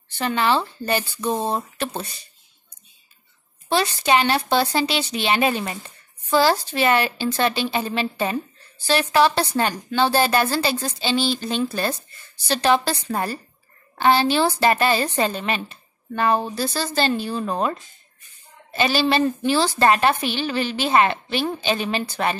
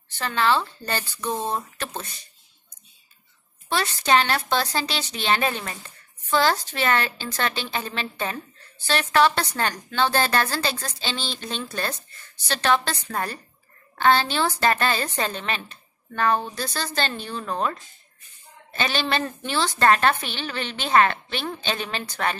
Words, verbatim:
So now let's go to push. Push scanf percentage d and element. First we are inserting element ten. So if top is null, now there doesn't exist any linked list. So top is null. Uh, news data is element. Now this is the new node. Element news data field will be having elements value.